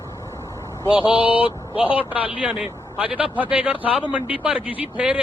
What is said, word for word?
ਬਹੁਤ ਬਹੁਤ ਟਰਾਲੀਆਂ ਨੇ। ਅੱਜ ਤਾਂ ਫਤਿਹਗੜ੍ਹ ਸਾਹਿਬ ਮੰਡੀ ਭਰ ਗਈ ਸੀ, ਫੇਰ